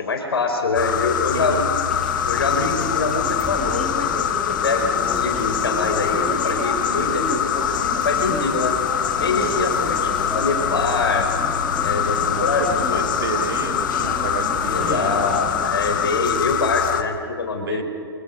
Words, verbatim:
É mais fácil, né? Eu gostava, eu já aprendi a música de uma música. Deve conseguir canais aí para quem não faz sentido, né? Quem dizia fazer par, é, mais experiência, é, veio o Bart, né? Como é o nome dele?